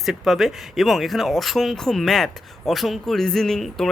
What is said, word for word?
set পাবে এবং এখানে অসংখ্য ম্যাথ, অসংখ্য রিজনিং তোমরা